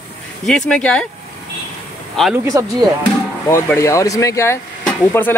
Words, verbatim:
ये इसमें क्या है? आलू की सब्जी है, बहुत बढ़िया। और इसमें क्या है? ऊपर से